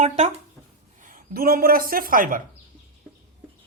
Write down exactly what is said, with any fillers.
দু নম্বর আসছে ফাইবার।